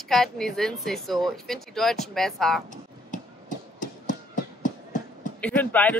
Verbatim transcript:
Die sind nicht so. Ich finde die Deutschen besser. Ich finde beide